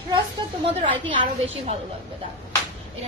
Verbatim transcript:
ট্রাস্টটা তোমাদের I think আরো বেশি ভালো লাগবে। দেখো